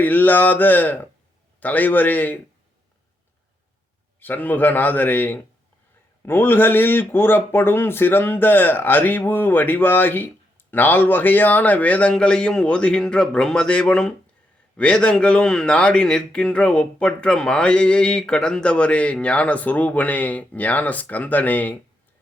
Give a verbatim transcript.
இல்லாத தலைவரே, சண்முகநாதரே, நூல்களில் கூறப்படும் சிறந்த அறிவு வடிவாகி நால்வகையான வேதங்களையும் ஓதுகின்ற பிரம்மதேவனும் வேதங்களும் நாடி நிற்கின்ற ஒப்பற்ற மாயையை கடந்தவரே, ஞான சுரூபனே, ஞான ஸ்கந்தனே,